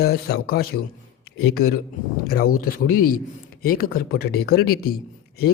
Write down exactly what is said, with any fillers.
सावकाश. एक राऊत सोडली, एक खरपट ढेकर देती.